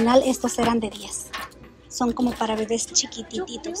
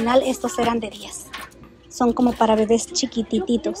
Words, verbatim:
Al final estos eran de diez. Son como para bebés chiquitititos.